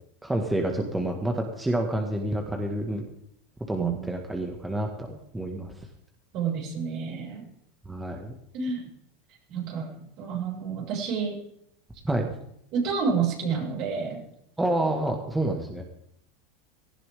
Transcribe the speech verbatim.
感性がちょっとま、また違う感じで磨かれることもあって、なんかいいのかなと思います。そうですね。はい。なんか、あの私、はい。歌うのも好きなので、ああ、そうなんですね。